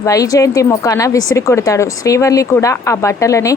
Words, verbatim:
వైజయంతి ముఖాన విసిరి కొడతాడు. శ్రీవల్లి కూడా ఆ బట్టలని